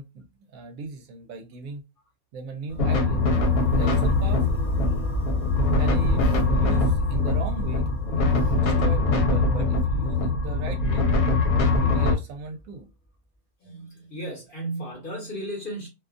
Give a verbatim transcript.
uh, decision by giving them a new idea. They're also powerful, and if used in the wrong way, it could destroy people. But if used in the right way, it could heal someone too. Yes, and father's relationship